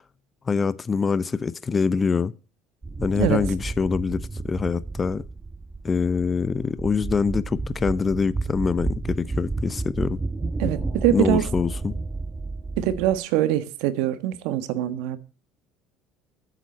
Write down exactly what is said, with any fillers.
hayatını maalesef etkileyebiliyor. Hani herhangi Evet. bir şey olabilir e, hayatta. Ee, o yüzden de çok da kendine de yüklenmemen gerekiyor gibi hissediyorum. Evet. Bir de Ne olursa biraz olsun. bir de biraz şöyle hissediyorum son zamanlarda.